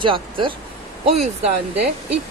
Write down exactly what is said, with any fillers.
olacaktır. O yüzden de ilk